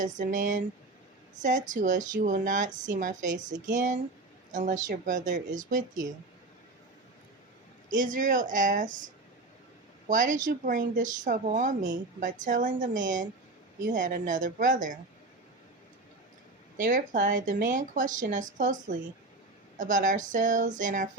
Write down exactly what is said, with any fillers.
As the man said to us, "You will not see my face again unless your brother is with you." Israel asked, "Why did you bring this trouble on me by telling the man you had another brother?" They replied, "The man questioned us closely about ourselves and our